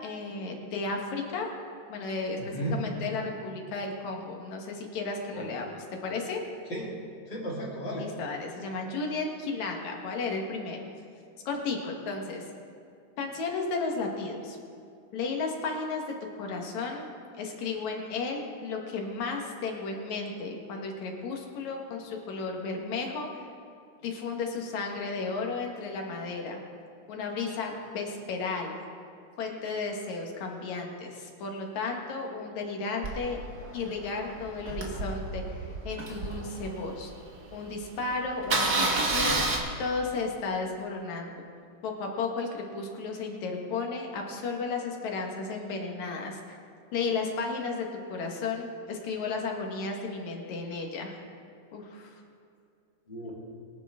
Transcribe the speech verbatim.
eh, de África, bueno, de- Ujú. específicamente de la República del Congo. No sé si quieras que lo leamos, ¿te parece? Sí, sí, perfecto, dale. Listo, dale. Se llama Juliet Kilanga. Voy a leer el primero. Es cortico, entonces. Canciones de los latidos. Leí las páginas de tu corazón, escribo en él lo que más tengo en mente, cuando el crepúsculo, con su color bermejo, difunde su sangre de oro entre la madera. Una brisa vesperal, fuente de deseos cambiantes. Por lo tanto, un delirante irrigar todo el horizonte en tu dulce voz. Un disparo, una canción, todo se está desmoronando. Poco a poco el crepúsculo se interpone, absorbe las esperanzas envenenadas. Leí las páginas de tu corazón, escribo las agonías de mi mente en ella. Uf,